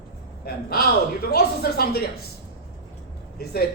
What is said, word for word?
And now Newton also said something else. He said,